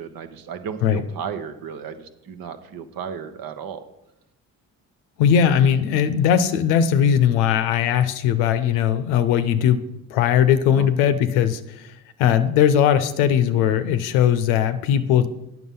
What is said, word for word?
And I just I don't feel Right. tired really. I just do not feel tired at all. Well, yeah, I mean, eh, that's that's the reasoning why I asked you about, you know, uh, what you do prior to going to bed because uh, there's a lot of studies where it shows that people